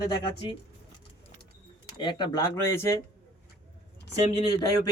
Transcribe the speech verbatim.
দেখাচ্ছি, একটা ব্ল্যাক রয়েছে, সেম জিনিস এটাইও